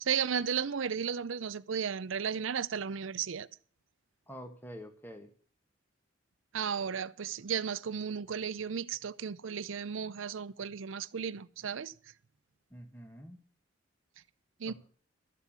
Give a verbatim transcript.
sea, digamos, antes las mujeres y los hombres no se podían relacionar hasta la universidad. Ok, ok. Ahora, pues ya es más común un colegio mixto que un colegio de monjas o un colegio masculino, ¿sabes? Ujú. Y,